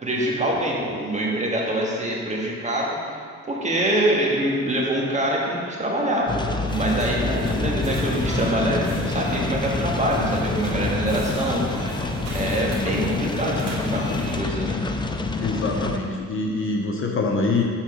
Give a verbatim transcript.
prejudicar alguém. O meu empregador vai ser prejudicado porque ele levou um cara que não quis trabalhar. Mas aí, dentro daquilo que eu quis trabalhar, eu sabia como é que era o trabalho, sabia como é que era a remuneração. É bem complicado de falar muita coisa. Exatamente. E, e você falando aí,